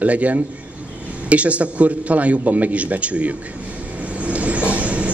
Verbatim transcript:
legyen, és ezt akkor talán jobban meg is becsüljük.